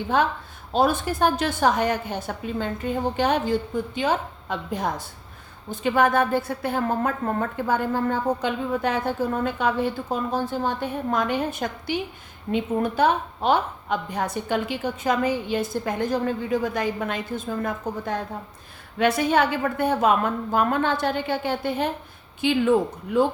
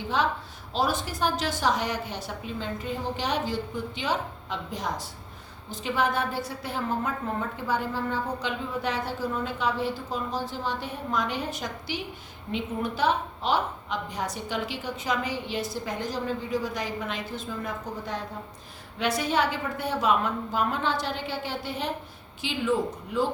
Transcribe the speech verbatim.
विभाग। और उसके साथ जो सहायक है सप्लीमेंट्री है वो क्या है, व्युत्पत्ति और अभ्यास। उसके बाद आप देख सकते हैं मम्मट। मम्मट के बारे में हमने आपको कल भी बताया था कि उन्होंने काव्य हेतु कौन कौन से माते हैं माने हैं, शक्ति, निपुणता और अभ्यास। कल की कक्षा में या इससे पहले जो हमने वीडियो बताई बनाई थी उसमें हमने आपको बताया था। वैसे ही आगे बढ़ते हैं वामन। वामन आचार्य क्या कहते हैं कि लोक लोक